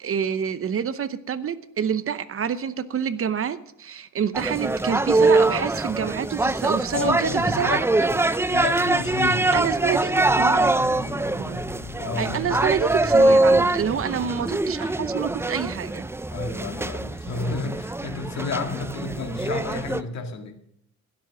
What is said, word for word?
آآ اللي هي دفعة التابلت اللي امت عارف أنت كل الجامعات امتحنت كان في سنة أبحاث في الجامعات وف وفي ثانوي وكده كان في سنة أي أنا السنة دي كنت ثانوية عامة، اللي هو أنا ما طلعتش أبحاث ولا عملت أي حاجة. ثانوية عامة اللي بتحصل دي.